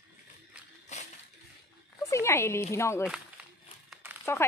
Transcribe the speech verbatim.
ก็สิใหญ่อีหลีพี่น้องเอ้ย